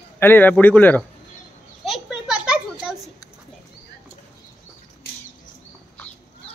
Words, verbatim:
ले रे पूड़ी को ले रो एक पे पत्ता छूटा उसी